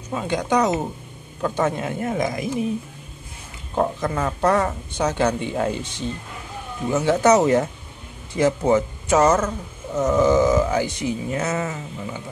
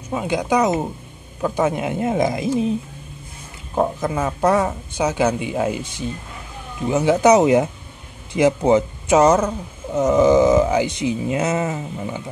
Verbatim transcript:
Cuma nggak tahu, pertanyaannya lah ini, kok kenapa saya ganti I C dua, nggak tahu ya, dia bocor uh, I C-nya mana tahu.